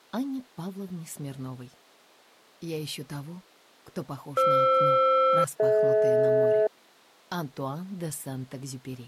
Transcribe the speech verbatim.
Анне Павловне Смирновой. Я ищу того, кто похож на окно, распахнутое на море. Антуан де Сент-Экзюпери.